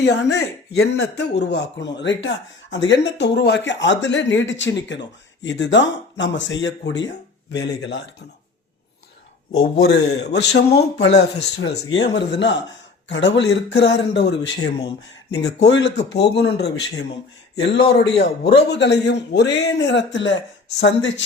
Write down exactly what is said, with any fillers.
யான எண்ணத்தை உருவாக்கணும். ரைட்டா? அந்த எண்ணத்தை உருவாக்கி அதில் நீடிச்சு நிற்கணும். இதுதான் நம்ம செய்யக்கூடிய வேலைகளாக இருக்கணும். ஒவ்வொரு வருஷமும் பல ஃபெஸ்டிவல்ஸ் ஏன் வருதுன்னா, கடவுள் இருக்கிறார்ன்ற ஒரு விஷயமும் நீங்கள் கோயிலுக்கு போகணுன்ற விஷயமும் எல்லோருடைய உறவுகளையும் ஒரே நேரத்தில் சந்திச்சு